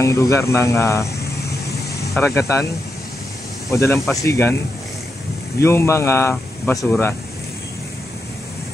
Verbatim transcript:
ang lugar ng uh, karagatan o dalampasigan yung mga basura.